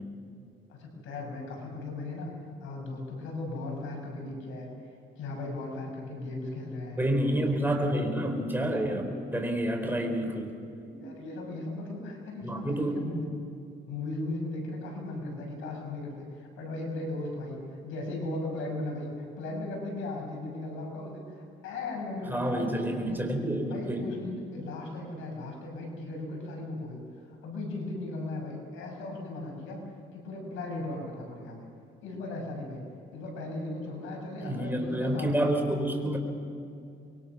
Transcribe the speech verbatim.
अच्छा पता है, मैं काफी मतलब मैंने ना अ, दोस्तों के साथ वो बॉन फायर कभी नहीं किया है कि हाँ भाई बॉन फायर करके गेम्स खेल रहे हैं। कोई नहीं, ये ये बता सब तो रहे हैं ना, हम क्या है यार, करेंगे यार ट्राई बिल्कुल। यार ये सब ये सब मतलब ये सब अभी ना तो देखिए मूवीज वूवीज में देख के ना काफी मन करता है कि काश हम भी करते। बट भाई मेरे दोस्त भाई जैसे ही गोवा का प्लान बना भाई, प्लान भी करते क्या, जिस दिन निकलना होगा उस दिन एंड में हाँ भाई, प्लान चलेंगे कैंसिल। चलेंगे भाई बिल्कुल। उस दिन लास्ट टाइम पता है, लास्ट टाइम भाई टिकट विकट सारी बुक हो गई। अभी जिस दिन निकलना है भाई ऐसा उसने मना किया कि पूरे प्लान ही ड्रॉप करना पड़ गया हमें। इस बार ऐसा नहीं भाई, इस बार पहले ही दिन छोड़ना है चले, अगर ये तो इस बार अब की लास्ट बार टाइम उसको उसको